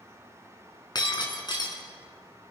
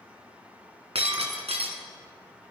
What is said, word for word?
(no speech)